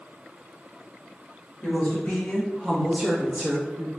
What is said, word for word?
Your most obedient, humble servant, sir.